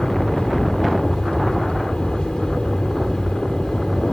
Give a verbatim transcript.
(no speech)